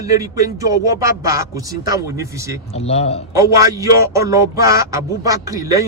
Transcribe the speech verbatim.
lérí pé ń jọ ọwọ́ bàbá kò sí táwọn ò ní fi ṣe. Allah. Ọwọ́ ayọ̀ ọlọ́ba Abubakar lẹ́yìn